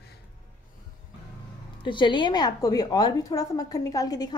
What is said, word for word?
तो चलिए मैं आपको भी और भी थोड़ा सा मक्खन निकाल के दिखा